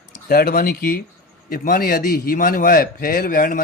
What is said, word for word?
third मानी की, if मानी यदि, ही मानी वाय, फेल, एंड